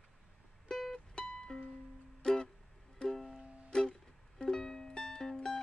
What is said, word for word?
(no speech)